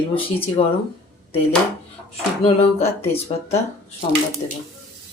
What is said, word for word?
বসিয়েছি গরম, তেলে শুকনো লঙ্কা আর তেজপাতা সম্বাদ দেব।